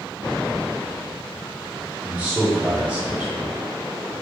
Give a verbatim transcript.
And so glad I said